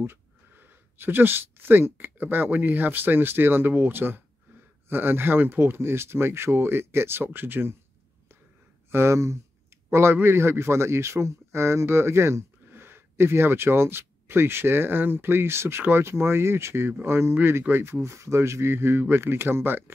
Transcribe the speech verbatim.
So just think about when you have stainless steel underwater uh, and how important it is to make sure it gets oxygen. Um, well, I really hope you find that useful, and uh, again, if you have a chance, please share and please subscribe to my YouTube. I'm really grateful for those of you who regularly come back